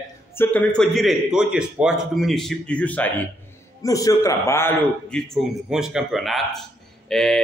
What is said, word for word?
O senhor também foi diretor de esporte do município de Jussari. No seu trabalho, foi uns bons campeonatos, é,